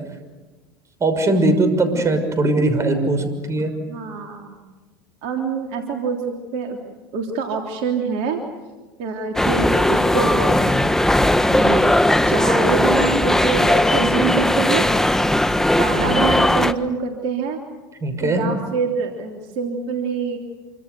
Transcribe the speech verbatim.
Option दे दो तब शायद थोड़ी मेरी हेल्प हो सकती है। हाँ, हम ऐसा बोल सकते हैं, उसका ऑप्शन है अ, कि कंज्यूम करते हैं, कंज्यूम करते हैं, ठीक है। या फिर सिंपली